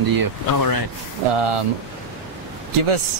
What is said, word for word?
To you. All right. Um, give us